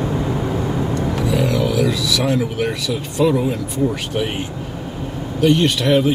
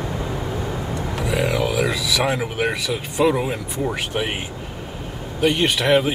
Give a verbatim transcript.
Well, there's a sign over there that says photo enforced. They, they used to have